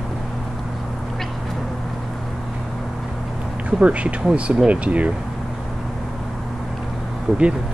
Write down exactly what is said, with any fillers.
Cooper, she totally submitted to you. Go get her.